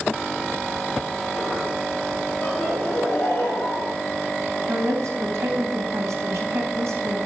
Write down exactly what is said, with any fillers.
Now let's go technical price. The jacket must go